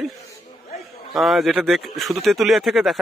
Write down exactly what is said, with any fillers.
যেটা দেখ শুধু তেঁতুলিয়া থেকে দেখা